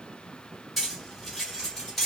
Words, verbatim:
(no speech)